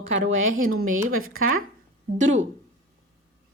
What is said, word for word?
colocar o R no meio, vai ficar dru.